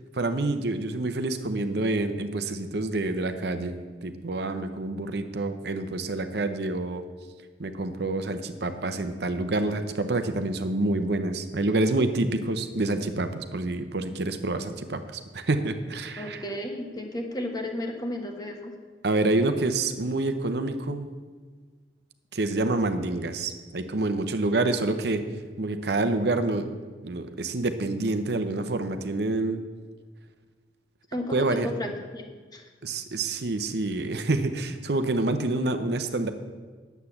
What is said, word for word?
Para mí, yo, yo soy muy feliz comiendo en, en puestecitos de, de la calle. Tipo, ah, me como un burrito en un puesto de la calle o me compro salchipapas en tal lugar. Las salchipapas aquí también son muy buenas. Hay lugares muy típicos de salchipapas, por si, por si quieres probar salchipapas. Ok, ¿qué, qué, qué lugares me recomiendas de esos? A ver, hay uno que es muy económico, que se llama Mandingas. Hay como en muchos lugares, solo que como que cada lugar no, no- es independiente de alguna forma. Tienen, Son puede como tipo variar. franquicia. S- Sí, sí. Es como que no mantienen una, una estándar.